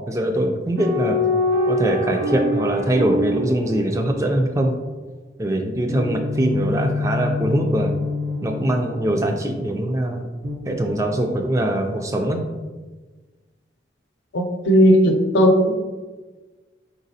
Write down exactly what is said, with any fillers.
Bây giờ tôi cũng không biết là có thể cải thiện hoặc là thay đổi cái nội dung gì để cho hấp dẫn hơn không. Bởi vì như theo mạch phim nó đã khá là cuốn hút và nó cũng mang nhiều giá trị đến uh, hệ thống giáo dục và cũng là cuộc sống ấy. Ok, chúng tôi